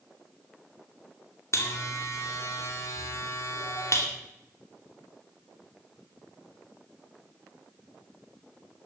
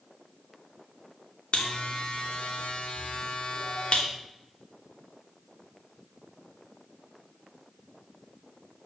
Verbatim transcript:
(no speech)